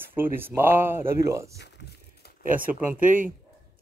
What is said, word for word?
flores maravilhosas. Essa eu plantei